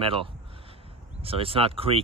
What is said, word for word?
metal, so it's not creaky.